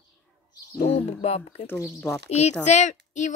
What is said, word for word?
तू बाप के तू बाप के